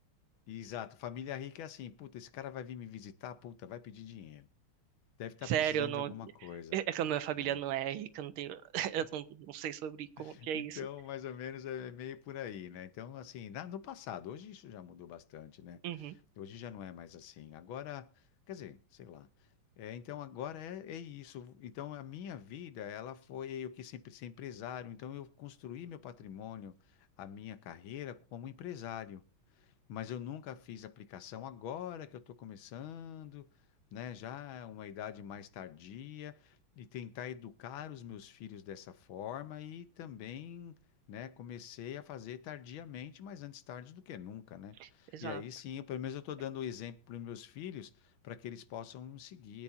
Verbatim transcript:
Exato. Família rica é assim, puta, esse cara vai vir me visitar, puta, vai pedir dinheiro. Deve estar Sério, eu precisando de não. alguma coisa. É que a minha família não é rica, não tenho. Eu não, não sei sobre como que é isso. Então, mais ou menos é meio por aí, né? Então, assim, na- no passado, hoje isso já mudou bastante, né? Uhum. Hoje já não é mais assim. Agora, quer dizer, sei lá. É, então agora é, é isso. Então a minha vida, ela foi eu que sempre ser empresário. Então eu construí meu patrimônio, a minha carreira como empresário. Mas eu nunca fiz aplicação agora que eu estou começando, né? Já é uma idade mais tardia e tentar educar os meus filhos dessa forma e também, né? Comecei a fazer tardiamente, mas antes tarde do que nunca, né? E aí Exato. sim, eu, pelo menos eu estou dando o exemplo para os meus filhos para que eles possam seguir